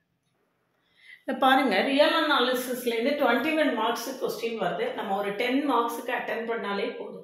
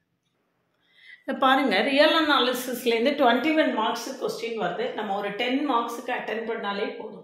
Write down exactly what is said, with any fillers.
பாருங்க, real அனாலிசிஸ்லேருந்து twenty one marks question வருது. நம்ம ஒரு டென் மார்க்ஸுக்கு அட்டன் பண்ணாலே போதும்.